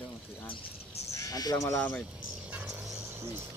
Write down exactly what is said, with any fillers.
Yan, ano lang malamay.